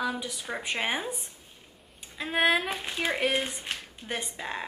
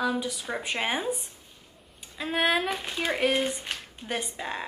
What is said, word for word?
um, descriptions. And then here is this bag.